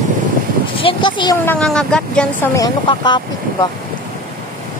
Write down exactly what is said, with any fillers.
Yan kasi yung nangangagat dyan sa may ano, kakapit ba?